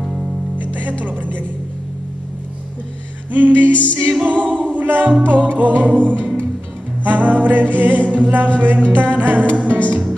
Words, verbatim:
Este gesto lo aprendí aquí. Disimula un poco, abre bien las ventanas,